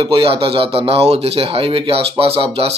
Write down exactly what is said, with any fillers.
कोई आता जाता ना हो, जैसे हाईवे के आसपास आप जा